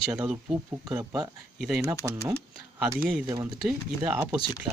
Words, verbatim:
அதாவது பூ பூக்கிறப்ப இதை என்ன பண்ணணும், அதையே இதை வந்துட்டு இதை ஆப்போசிட்டில்